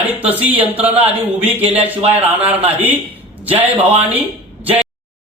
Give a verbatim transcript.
आणि तशी यंत्रणा आम्ही उभी केल्याशिवाय राहणार नाही. जय भवानी.